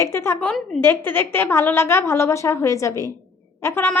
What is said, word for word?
দেখতে থাকুন, দেখতে দেখতে ভালো লাগা ভালোবাসা হয়ে যাবে। এখন আমার